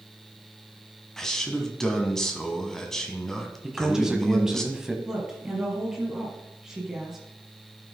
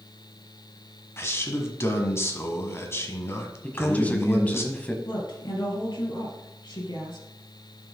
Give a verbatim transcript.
I should have done so had she not. He catches a glimpse of infant. Look, and I'll hold you up, she gasped.